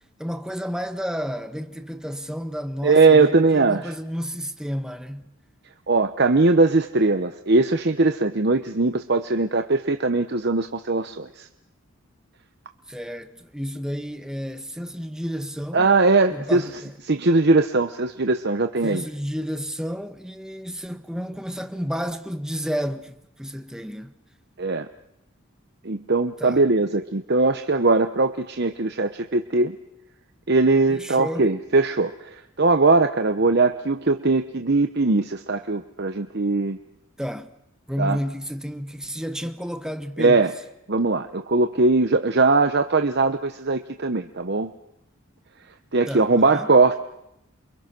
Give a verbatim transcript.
É uma coisa mais da, da interpretação da nossa É, eu ali do também que uma coisa acho. no sistema, né? Ó, Caminho das Estrelas. Esse eu achei interessante. Em noites limpas pode se orientar perfeitamente usando as constelações. Certo. Isso daí é senso de direção, Ah, é. o Senso- pa- Sentido de direção. Senso de direção. Já tem senso aí. de direção e se- vamos começar com o básico de zero que, que você tenha. É. Então, tá Tá. beleza aqui. Então, eu acho que agora, para o que tinha aqui do chat G P T, ele tá Fechou. ok. Fechou. Então, agora, cara, eu vou olhar aqui o que eu tenho aqui de perícias, tá? Que eu, pra gente, Tá. Vamos ver o tá? que que você tem, o que que você já tinha colocado de perícia. É, vamos lá. Eu coloquei já, já, já atualizado com esses aqui também, tá bom? Tem aqui, Tá. arrombar Aham. cofre.